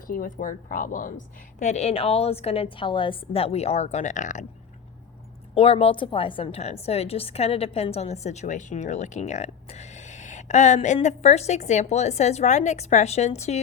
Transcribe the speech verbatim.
with word problems, that in all is going to tell us that we are going to add or multiply sometimes. So it just kind of depends on the situation you're looking at. Um, in the first example, it says write an expression to